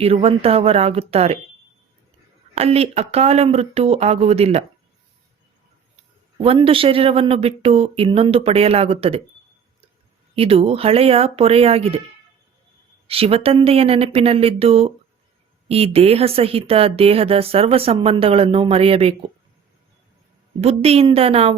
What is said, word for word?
ಇರುವಂತಹವರಾಗುತ್ತಾರೆ. ಅಲ್ಲಿ ಅಕಾಲ ಮೃತ್ಯು ಆಗುವುದಿಲ್ಲ. ಒಂದು ಶರೀರವನ್ನು ಬಿಟ್ಟು ಇನ್ನೊಂದು ಪಡೆಯಲಾಗುತ್ತದೆ. ಇದು ಹಳೆಯ ಪೊರೆಯಾಗಿದೆ. ಶಿವತಂದೆಯ ನೆನಪಿನಲ್ಲಿದ್ದು ಈ ದೇಹ ಸಹಿತ ದೇಹದ ಸರ್ವ ಸಂಬಂಧಗಳನ್ನು ಮರೆಯಬೇಕು. ಬುದ್ಧಿಯಿಂದ ನಾವು